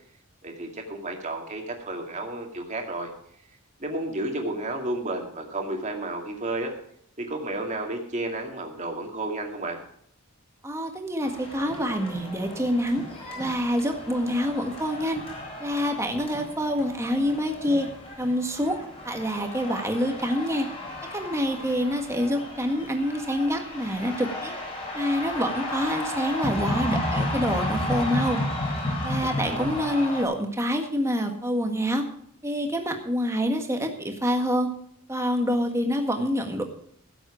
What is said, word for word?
Vậy thì chắc cũng phải chọn cái cách phơi quần áo kiểu khác rồi. Nếu muốn giữ cho quần áo luôn bền và không bị phai màu khi phơi á, thì có mẹo nào để che nắng mà đồ vẫn khô nhanh không bạn? Ờ, tất nhiên là sẽ có vài mẹo để che nắng và giúp quần áo vẫn khô nhanh, là bạn có thể phơi quần áo dưới mái che trong suốt hoặc là cái vải lưới trắng nha. Cái cách này thì nó sẽ giúp tránh ánh sáng gắt mà nó trực tiếp, mà nó vẫn có ánh sáng và gió để cái đồ nó khô mau. Và bạn cũng nên lộn trái khi mà phơi quần áo, thì cái mặt ngoài nó sẽ ít bị phai hơn, còn đồ thì nó vẫn nhận được